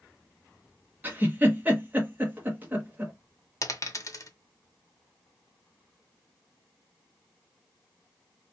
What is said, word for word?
(no speech)